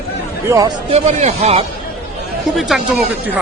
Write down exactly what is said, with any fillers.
এই অক্টোবরের হাট খুবই জাঁকজমক একটি হাট।